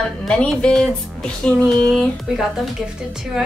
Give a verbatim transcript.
Many vids, bikini. We got them gifted to us.